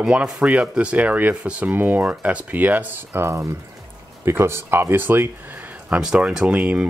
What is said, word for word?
I want to free up this area for some more S P S um, because obviously I'm starting to lean